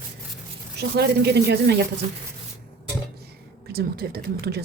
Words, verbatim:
Uşaqlara dedim gedin gəlin mən yatacağım. Bir cəmat evdədir, mutun